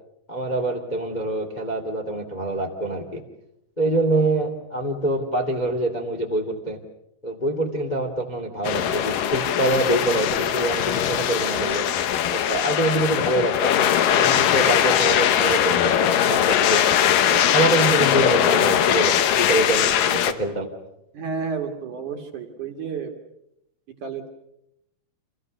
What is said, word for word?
আমার আবার তেমন ধরো খেলাধুলা তেমন একটা ভালো লাগতো না আরকি। তো এই জন্য আমি তো বাতি ঘরে যেতাম ওই যে বই পড়তে। তো বই পড়তে কিন্তু আমার তখন অনেক ভালো লাগতো, মানে খুব সবাই বই পড়ে কিন্তু আমি মনে করবো না যে আলটিমেটলি কিন্তু ভালো লাগতো। বিশেষ করে রাতে আমাদের আমাদের কিন্তু বন্ধুরা হতো না, কি বলো, বিকালে যে আমরা খেলতাম। হ্যাঁ হ্যাঁ বন্ধু, অবশ্যই ওই যে বিকালের